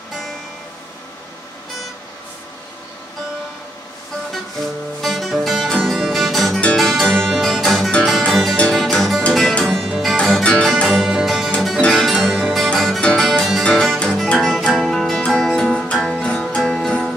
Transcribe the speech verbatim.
(no speech)